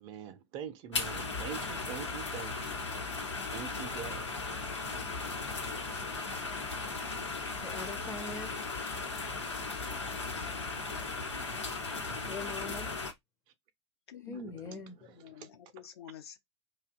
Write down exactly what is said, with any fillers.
Man, thank you, man. Thank you, thank you, thank you. Thank you, God. The other comment, your mama. Amen. I just want to say